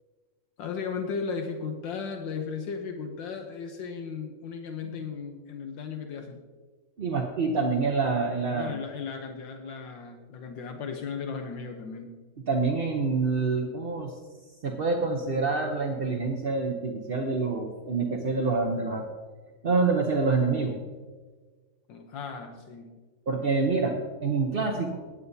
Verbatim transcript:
Básicamente la dificultad, la diferencia de dificultad es en, únicamente en, en el daño que te hacen. Y, más, y también en la, en Bueno, en la, la, en la cantidad, la, la cantidad de apariciones de los enemigos también. también en el- cómo se puede considerar la inteligencia artificial de los N P C de los, de los, no, N P C de los enemigos. Ah, sí. Porque mira, en un clásico